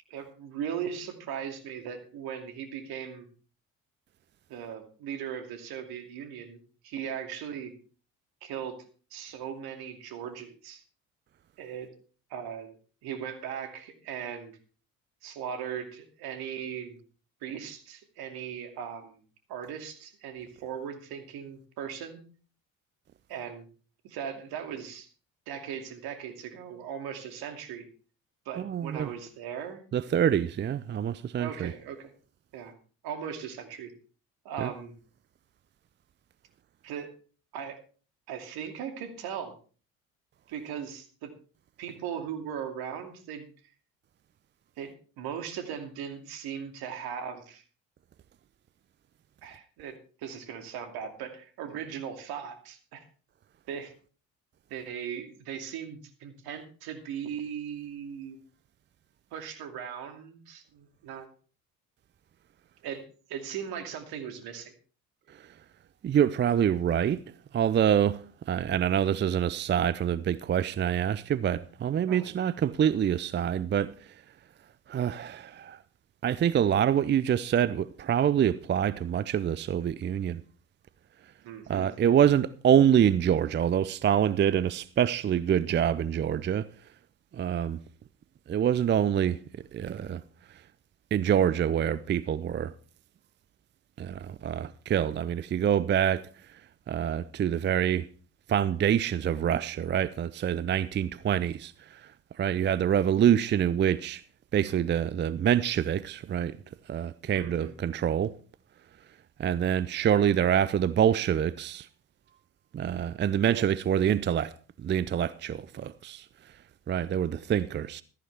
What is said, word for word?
it really surprised me that when he became the leader of the Soviet Union, he actually killed so many Georgians. It, uh, he went back and slaughtered any priest, any um, artist, any forward-thinking person, and that that was decades and decades ago, almost a century. But Oh, when I was there, the thirties, yeah, almost a century. okay, okay, yeah, almost a century. Yeah. Um, that I I think I could tell because the people who were around, they they most of them didn't seem to have it, this is going to sound bad, but original thought. They they they seemed content to be pushed around. Not it it seemed like something was missing. You're probably right. Although, uh, and I know this is an aside from the big question I asked you, but well, maybe it's not completely aside, but uh, I think a lot of what you just said would probably apply to much of the Soviet Union. Mm-hmm. Uh, it wasn't only in Georgia, although Stalin did an especially good job in Georgia. Um, it wasn't only uh, in Georgia where people were you know, uh, killed. I mean, if you go back uh, to the very foundations of Russia, right? Let's say the nineteen twenties, right? You had the revolution in which basically the, the Mensheviks, right, uh, came to control. And then shortly thereafter, the Bolsheviks, uh, and the Mensheviks were the intellect, the intellectual folks, right? They were the thinkers.